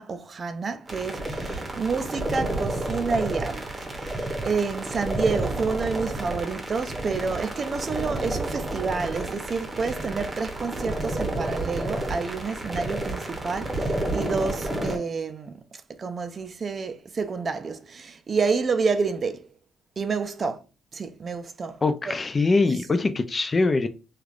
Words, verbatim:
Ojana, que es música, cocina y arte. En San Diego fue uno de mis favoritos, pero es que no solo es un festival, es decir, puedes tener tres conciertos en paralelo, hay un escenario principal y dos, eh, como se dice, secundarios. Y ahí lo vi a Green Day y me gustó, sí, me gustó. Ok, Por- oye, qué chévere.